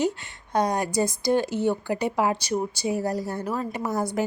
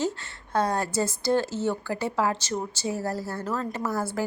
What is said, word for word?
Just ఈ ఒక్కటే part shoot చేయగలిగాను. అంటే మా హస్బెండ్